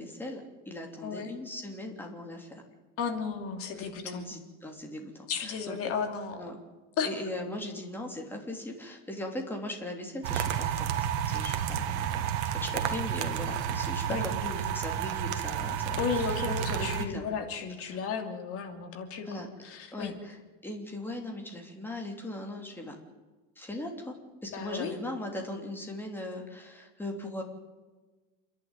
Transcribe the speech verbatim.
vaisselle, il attendait Ouais. une semaine avant de la faire. Oh non, c'est Donc dégoûtant. du oh, c'est dégoûtant. Je suis Donc désolée, oh non. heu, et et heu, moi j'ai dit: «Non, c'est pas possible». Parce qu'en fait, quand moi je fais la vaisselle, c'est que je suis contente. C'est je suis contente. Donc je fais après, mais heu, voilà, c'est je suis pas Oui. comme lui, il faut que ça brille et que ça ça Oui, OK, faut que ce toi soit tu fluide. voilà, tu tu laves, heu, voilà, on n'en parle plus, quoi. Voilà, ouais, Oui. et il me fait: «Ouais, non, mais tu la fais mal et tout, nin nin nin». Je fais: «Bah, fais-la toi». Parce que moi Bah j'en ai oui. marre, moi, d'attendre une semaine, heu heu, pour, heu